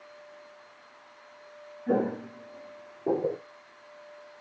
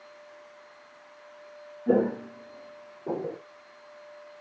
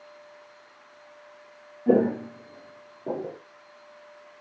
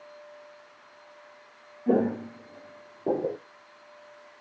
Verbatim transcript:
(no speech)